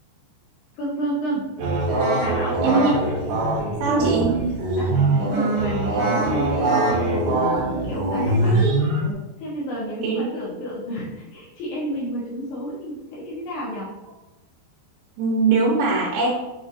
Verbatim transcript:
Vâng, vâng, vâng. Em nghe Sao chị? một người mình yêu một người thì cũng phải có sự thật, kiểu vậy mà. Thế bây giờ nếu như mà Thì tưởng tượng chị em mình mà trúng số thì sẽ như thế nào nhở? nếu mà em